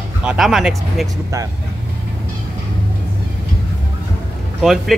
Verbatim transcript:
O, tama. Next, next group tayo. Conflict